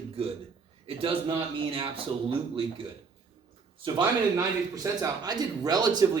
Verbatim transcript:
good. It does not mean absolutely good. So if I'm in a ninetieth percentile, I did relatively